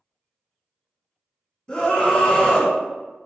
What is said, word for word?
(no speech)